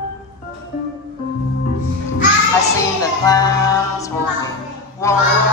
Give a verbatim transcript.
I see the clouds moving.